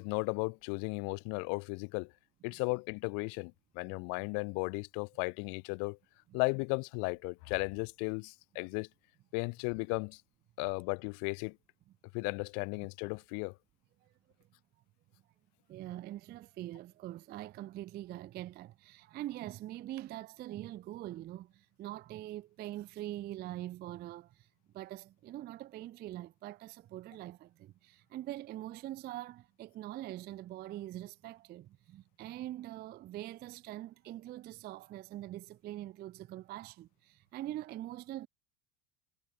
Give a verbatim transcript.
not about choosing emotional or physical, it's about integration. When your mind and body stop fighting each other, life becomes lighter. Challenges still exist, pain still becomes, uh, but you face it with understanding instead of fear. Yeah, instead of fear, of course. I completely ga- get that. And yes, maybe that's the real goal, you know, not a pain-free life or a, but a, s- you know, not a pain-free life, but a supported life, I think. And where emotions are acknowledged and the body is respected. And uh, where the strength includes the softness and the discipline includes the compassion. And, you know, emotional